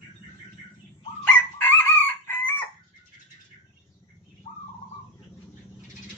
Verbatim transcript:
(no speech)